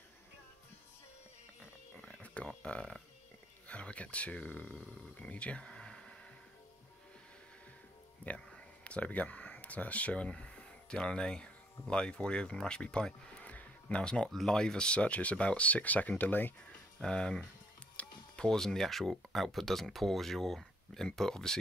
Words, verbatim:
Right, I've got, uh, how do I get to media? Yeah, so there we go. So that's showing D L N A live audio from Raspberry Pi. Now it's not live as such, it's about six second delay. Um, pausing the actual output doesn't pause your input, obviously.